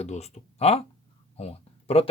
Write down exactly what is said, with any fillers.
доступ. А? От.